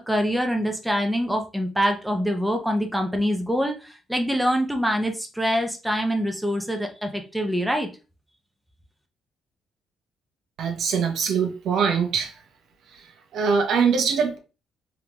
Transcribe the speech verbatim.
clear understanding of impact of their work on the company's goal. Like they learn to manage stress, time, and resources effectively, right? That's an absolute point. Uh, I understand that